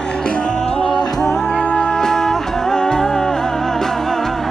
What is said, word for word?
(no speech)